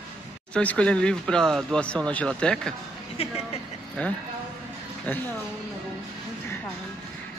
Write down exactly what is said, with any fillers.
Estão escolhendo livro para doação na Gelateca? Não. É? É. Não, não. Muito caro.